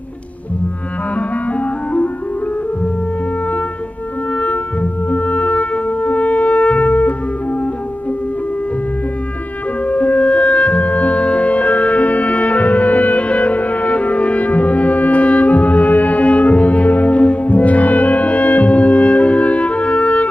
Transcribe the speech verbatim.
(no speech)